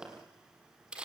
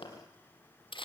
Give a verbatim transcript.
(no speech)